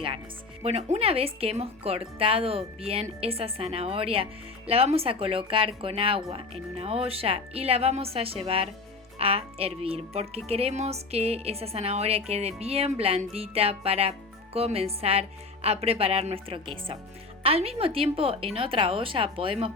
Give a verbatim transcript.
veganos. Bueno, una vez que hemos cortado bien esa zanahoria, la vamos a colocar con agua en una olla y la vamos a llevar a hervir, porque queremos que esa zanahoria quede bien blandita para comenzar a preparar nuestro queso. Al mismo tiempo, en otra olla podemos